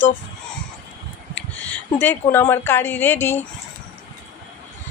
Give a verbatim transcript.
তো দেখুন আমার কারি রেডি।